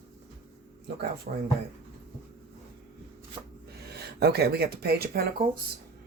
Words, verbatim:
Look out for him, babe. Okay, we got the Page of Pentacles.